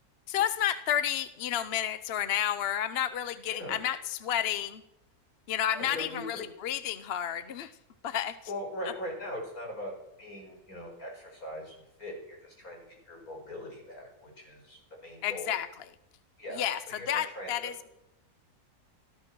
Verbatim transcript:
So it's not thirty, you know, minutes or an hour. I'm not really getting, I'm Sure. not sweating. You know, I'm not So even really you breathing hard, but well, right right now, it's not about being, you know, exercised and fit. You're just trying to get your mobility back, which is the main goal. exactly. Yeah, Yeah. so So you're just that, trying that to is